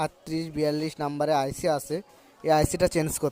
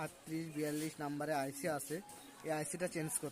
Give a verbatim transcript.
আটত্রিশ বিয়াল্লিশ নাম্বারে আইসি আছে, এই আইসিটা চেঞ্জ করতে